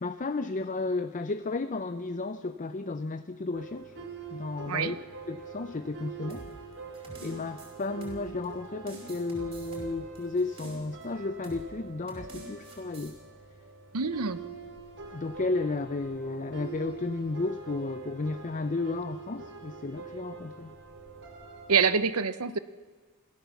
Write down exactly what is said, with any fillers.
Ma femme, je l'ai re- enfin, j'ai travaillé pendant dix ans sur Paris dans un institut de recherche, dans, dans les Oui. de puissance, j'étais fonctionnaire. Et ma femme, moi, je l'ai rencontrée parce qu'elle faisait son stage de fin d'études dans l'institut où je travaillais. Hmm. Donc elle, elle avait, elle avait obtenu une bourse pour, pour venir faire un D E A en France, et c'est là que je l'ai rencontrée. Et elle avait des connaissances de